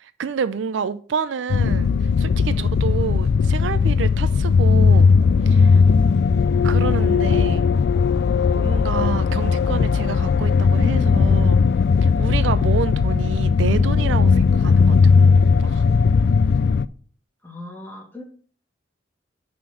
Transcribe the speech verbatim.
근데 뭔가 오빠는 솔직히 저도 생활비를 타 쓰고 그러는데 뭔가 경제권을 제가 갖고 있다고 해서 우리가 모은 돈이 내 돈이라고 생각하는 것 같아요, 오빠가. 아, 근-